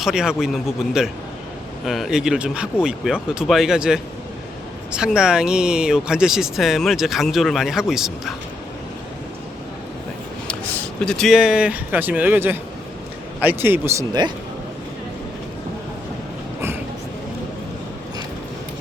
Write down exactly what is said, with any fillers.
처리하고 있는 부분들 어, 얘기를 좀 하고 있고요. 그 두바이가 이제 상당히 관제 시스템을 이제 강조를 많이 하고 있습니다. 네. 이제 뒤에 가시면 여기 이제 알티에이 부스인데